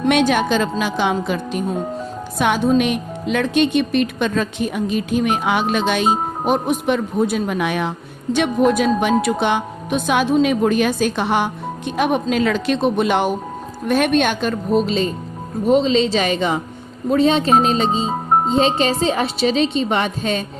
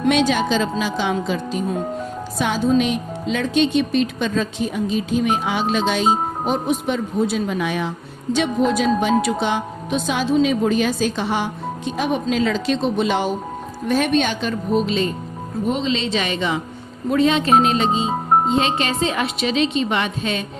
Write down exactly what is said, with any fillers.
मैं जाकर अपना काम करती हूँ। साधु ने लड़के की पीठ पर रखी अंगीठी में आग लगाई और उस पर भोजन बनाया। जब भोजन बन चुका तो साधु ने बुढ़िया से कहा कि अब अपने लड़के को बुलाओ, वह भी आकर भोग ले भोग ले जाएगा। बुढ़िया कहने लगी, यह कैसे आश्चर्य की बात है